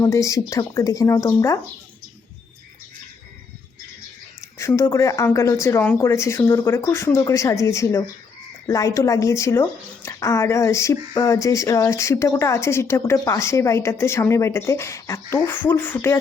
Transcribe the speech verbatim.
আমাদের শিব ঠাকুরকে দেখে নাও তোমরা। সুন্দর করে আঙ্কেল হচ্ছে রং করেছে, সুন্দর করে খুব সুন্দর করে সাজিয়েছিল, লাইটও লাগিয়েছিল। আর শিব যে শিব ঠাকুরটা আছে, শিব ঠাকুরের পাশের বাড়িটাতে, সামনের বাড়িটাতে এত ফুল ফুটে